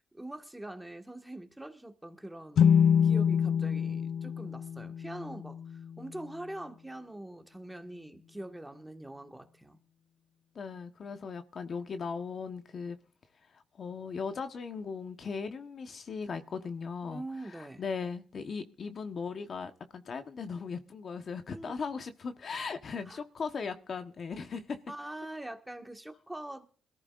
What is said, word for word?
음악 시간에 선생님이 틀어 주셨던 그런 기억이 갑자기 쪼끔 났어요. 피아노 막 엄청 화려한 피아노 장면이 기억에 남는 영화인 것 같아요. 네. 그래서 약간 여기 나온 그 어 여자 주인공 계륜미 씨가 있거든요. 음 네. 네. 네 이 이분 머리가 약간 짧은데 너무 예쁜 거여서 약간 음. 따라하고 싶은 예 숏컷에 약간 예. 아 약간 그 숏컷